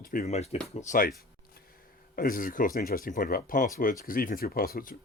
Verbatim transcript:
to be the most difficult safe. And this is of course an interesting point about passwords, because even if your passwords